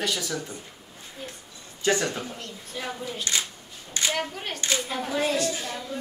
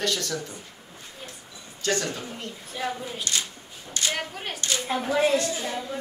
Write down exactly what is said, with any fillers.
Deci ce se întâmplă? Ce se întâmplă? Se aburește. Se aburește.